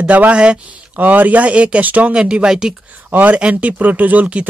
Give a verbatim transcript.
दवा है और यह एक स्ट्रॉन्ग एंटीबायोटिक और एंटी प्रोटोजोल की